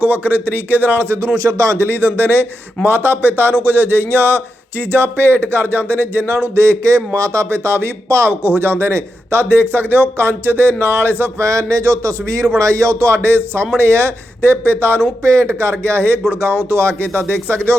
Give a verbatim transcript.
ਵੱਖਰੇ ਤਰੀਕੇ ਦੇ ਨਾਲ ਸਿੱਧੂ ਨੂੰ ਸ਼ਰਧਾਂਜਲੀ ਦਿੰਦੇ ਨੇ। ਮਾਤਾ ਪਿਤਾ ਨੂੰ ਕੁਝ ਅਜਿਹੀਆਂ ਚੀਜ਼ਾਂ ਭੇਟ ਕਰ ਜਾਂਦੇ ਨੇ ਜਿਨ੍ਹਾਂ ਨੂੰ ਦੇਖ ਕੇ ਮਾਤਾ ਪਿਤਾ ਵੀ ਭਾਵੁਕ ਹੋ ਜਾਂਦੇ ਨੇ। ਤਾਂ ਦੇਖ ਸਕਦੇ ਹੋ ਕੰਚ ਦੇ ਨਾਲ ਇਸ ਫੈਨ ਨੇ ਜੋ ਤਸਵੀਰ ਬਣਾਈ ਆ ਉਹ ਤੁਹਾਡੇ ਸਾਹਮਣੇ ਹੈ ਤੇ ਪਿਤਾ ਨੂੰ ਭੇਂਟ ਕਰ ਗਿਆ ਇਹ ਗੁੜਗਾਉਂ ਤੋਂ ਆ ਕੇ। ਤਾਂ ਦੇਖ ਸਕਦੇ ਹੋ